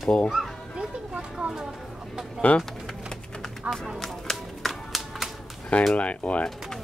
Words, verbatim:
Oh. Do you think what color of the huh? Ah, highlight. Highlight what?